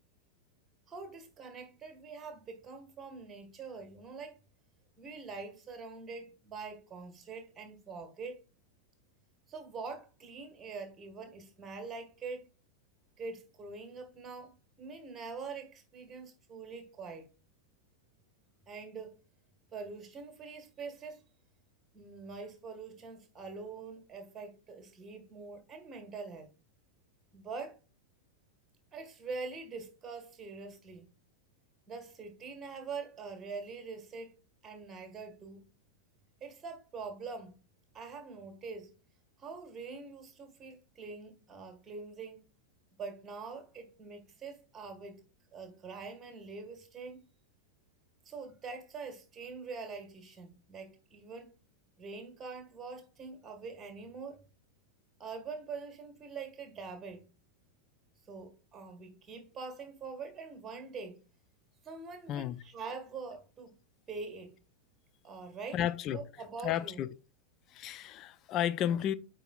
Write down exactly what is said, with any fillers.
How disconnected we have become from nature, you know, like we live surrounded by concrete and forget. So what clean air even smell like it? Kids growing up now may never experience truly quiet and pollution free spaces. Noise pollutions alone affect sleep mood and mental health. But it's rarely discussed seriously. The city never uh, really reset and neither do. It's a problem. I have noticed how rain used to feel clean, uh, cleansing, but now it mixes uh, with uh, grime and leaf stain. So that's a strange realization that even rain can't wash things away anymore. Urban pollution feel like a debit. So uh, we keep passing forward, and one day someone will Hmm. have uh, to pay it. Uh, right? What Absolutely. about you? Absolutely. I complete.